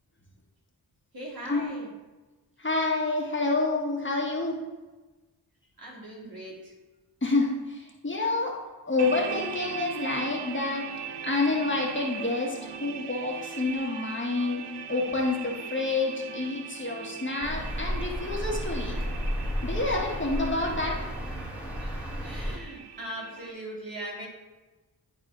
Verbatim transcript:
Hey, hi. Hi, hello, how are you? I'm doing great. You know, overthinking is like that uninvited guest who walks in your mind, opens the fridge, eats your snack, and refuses to leave. Do you ever think about that? Absolutely. I mean,